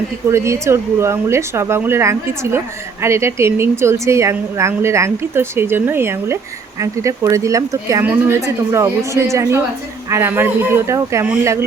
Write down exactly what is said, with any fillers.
আংটি করে দিয়েছে, ওর বুড়ো আঙুলের সব আঙুলের আংটি ছিল আর এটা ট্রেন্ডিং চলছে এই আঙুলের আংটি, তো সেই জন্য এই আঙুলে আংটিটা করে দিলাম। তো কেমন হয়েছে তোমরা অবশ্যই জানিও, আর আমার ভিডিওটাও কেমন লাগলো